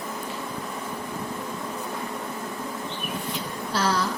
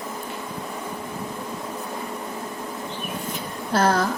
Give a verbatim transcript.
Uh,